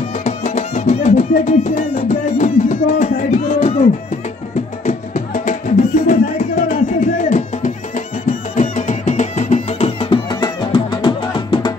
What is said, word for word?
ये बच्चे की स्टैंड लग जाएगी, किसी को साइड करो, तो बच्चों को साइड करो रास्ते से।